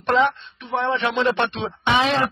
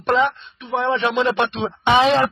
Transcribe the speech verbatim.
pra, tu vai lá, já manda pra tu. Ah, é